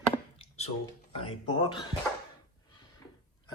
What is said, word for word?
So I bought